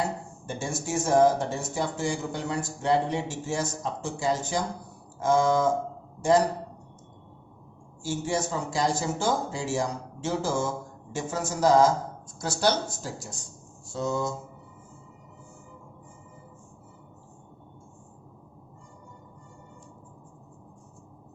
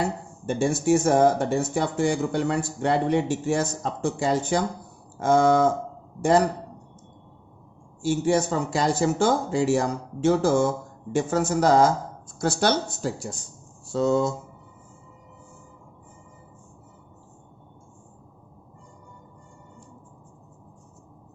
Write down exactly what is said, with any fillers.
and the density is uh, the density of two A group elements gradually decreases up to calcium, uh, then increase from calcium to radium due to difference in the crystal structures. So